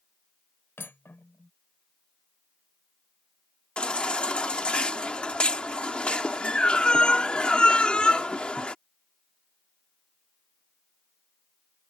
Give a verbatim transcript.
(no speech)